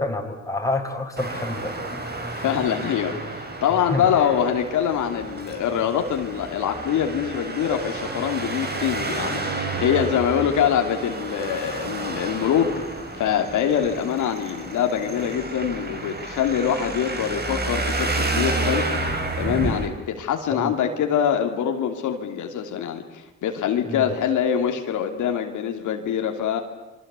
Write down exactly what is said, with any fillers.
أنا هاك أكثر من فعلا ايوه. طبعا بقى لو هنتكلم عن ال- الرياضات ال- العقليه بنسبه كبيره في الشطرنج دي بتنزل يعني. هي زي ما بيقولوا كده لعبه ال- ال- الملوك. ف- فهي للامانه يعني لعبه جميله جدا، وبتخلي الواحد يقدر يفكر بشكل كبير قوي. تمام، يعني بتحسن عندك كده البروبلم سولفنج اساسا يعني. بتخليك كده تحل اي مشكله قدامك بنسبه كبيره. ف